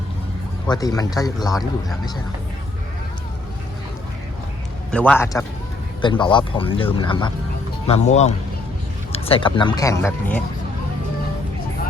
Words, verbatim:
ปกติมันก็รอที่อยู่แล้วไม่ใช่หรอหรือว่าอาจจะเป็นบอกว่าผมลืมน้ำมะม่วงใส่กับน้ำแข็งแบบนี้